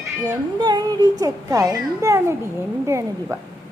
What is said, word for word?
എന്താണിടി ചെക്ക, എന്താണിടി എന്താണിടി വാ